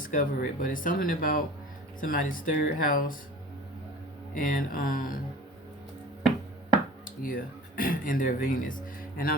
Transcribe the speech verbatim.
discover it, but it's something about somebody's third house, and um yeah, and their Venus. And I'm